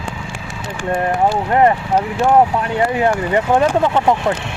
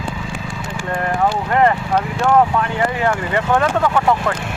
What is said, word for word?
એટલે આવું છે. આવી જો પાણી આવી આગળ વેપરો જતો તો ફટોફટ.